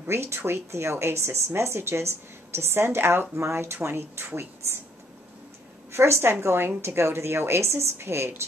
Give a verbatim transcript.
retweet the Oasis messages to send out my twenty tweets. First, I'm going to go to the Oasis page